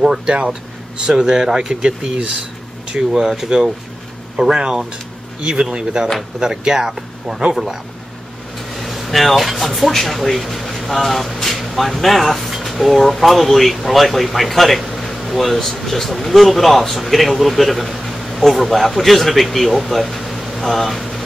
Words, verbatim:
worked out so that I could get these to uh, to go around evenly without a without a gap or an overlap. Now, unfortunately, um, my math, or probably more likely my cutting, was just a little bit off, so I'm getting a little bit of an overlap, which isn't a big deal, but um,